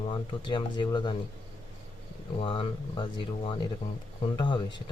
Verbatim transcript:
one two three আমরা যেগুলো জানি ওয়ান বা জিরো ওয়ান এরকম কোনটা হবে সেটা